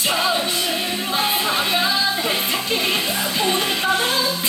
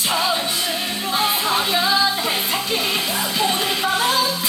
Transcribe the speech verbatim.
처음으로 서면 해 새끼 오늘 밤은